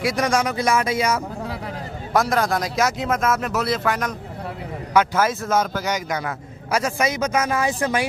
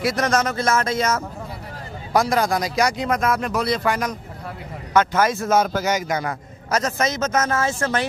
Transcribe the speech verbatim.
कितने दानों की लाट है ये आप? पंद्रह दाना। क्या कीमत आपने बोलिए फाइनल? अट्ठाईस हजार रुपए का एक दाना। अच्छा सही बताना, इससे